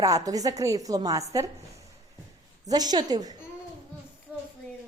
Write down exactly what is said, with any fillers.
Братові закрий фломастер. За що ти?